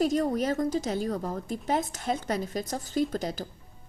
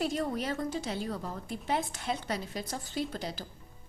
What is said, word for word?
video we are going to tell you about the best health benefits of sweet potato.